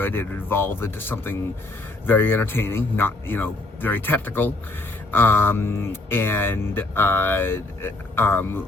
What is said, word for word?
It evolved into something very entertaining, not, you know, very technical. Um, and uh, um,